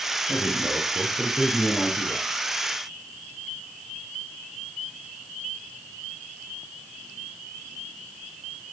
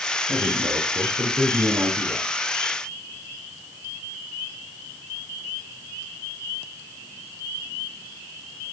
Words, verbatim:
I didn't know, of course, but it gave me an idea.